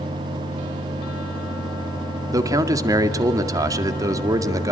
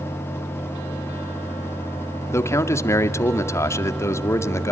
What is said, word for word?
Though Countess Mary told Natasha that those words in the